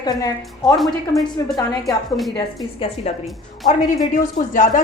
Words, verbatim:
करना है और मुझे कमेंट्स में बताना है कि आपको मेरी रेसिपीज़ कैसी लग रही और मेरी वीडियोस को ज़्यादा